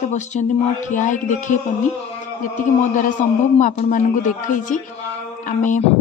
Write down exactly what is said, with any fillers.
बस मो ठिया देखई पानी जी मो द्वारा संभव मुझे देखई आमे